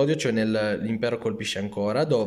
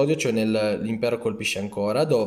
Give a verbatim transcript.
Cioè nell'impero colpisce ancora, dove